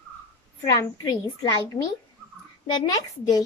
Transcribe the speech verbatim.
from trees like me. The next day